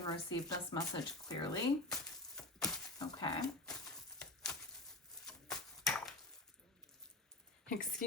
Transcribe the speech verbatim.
receive this message clearly. Okay. Excuse